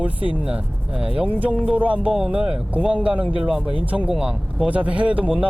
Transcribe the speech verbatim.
올 수 있는 예, 영종도로 한번 오늘 공항 가는 길로 한번 인천공항 뭐 어차피 해외도 못 나